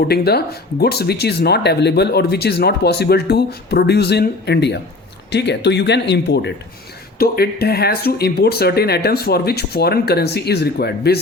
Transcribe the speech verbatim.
exporting the goods which is not available or which is not possible to produce in India. ठीक है, तो you can import it. So it has to import certain items for which foreign currency is required.